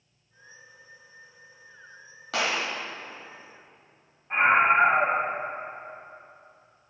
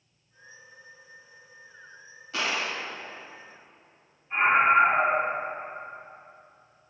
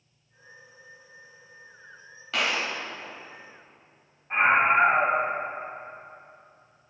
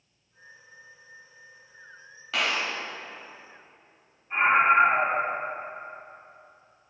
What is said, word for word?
(no speech)